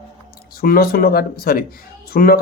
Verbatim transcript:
শূন্য শূন্য কাট সরি শূন্য